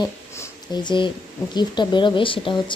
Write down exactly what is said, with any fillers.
এই যে গিফটটা বেরোবে সেটা হচ্ছে